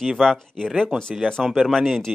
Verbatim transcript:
perspectiva e reconciliação permanente.